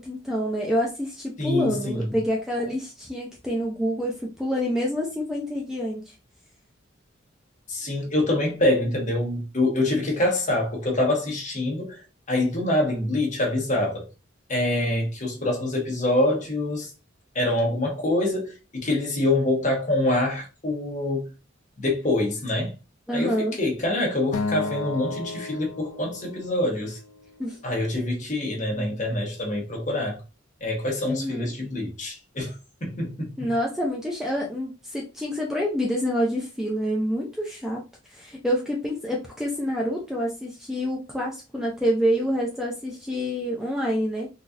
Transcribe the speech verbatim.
Então, né? Eu assisti Sim, pulando. Eu sim. peguei aquela listinha que tem no Google e fui pulando, e mesmo assim foi entediante. Sim, eu também pego, entendeu? Eu, eu tive que caçar, porque eu tava assistindo, aí do nada em Bleach avisava é, que os próximos episódios eram alguma coisa e que eles iam voltar com o arco depois, né? Aí eu Aham. fiquei, caraca, eu vou ficar vendo um monte de filler por quantos episódios? Aí eu tive que ir, né, na internet também procurar é, quais são os fillers Uhum. de Bleach. Nossa, é muito chato. Tinha que ser proibido esse negócio de fila. É muito chato. Eu fiquei pensando. É porque esse Naruto eu assisti o clássico na T V e o resto eu assisti online, né?